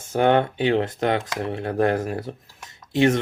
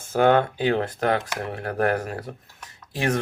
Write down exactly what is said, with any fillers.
І ось так це виглядає знизу. І